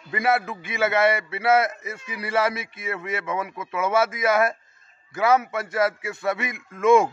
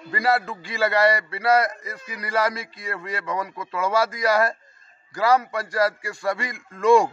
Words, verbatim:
बिना डुग्गी लगाए, बिना इसकी नीलामी किए हुए भवन को तोड़वा दिया है। ग्राम पंचायत के सभी लोग